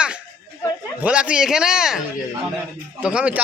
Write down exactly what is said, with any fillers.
ভোলা তুই এখানে তোকে আমি